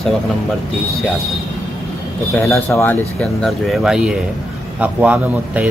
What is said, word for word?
सबक नंबर तीस सियासत। तो पहला सवाल इसके अंदर जो है भाई ये है, अक़वाम मुत्तहिदा